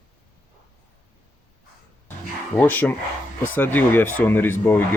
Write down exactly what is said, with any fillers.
В общем, посадил я все на резьбовой